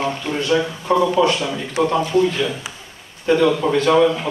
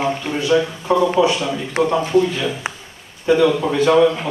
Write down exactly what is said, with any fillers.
który rzekł, kogo poślę i kto tam pójdzie? Wtedy odpowiedziałem,